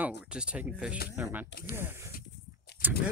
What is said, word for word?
Oh, we're just taking fish. Never mind.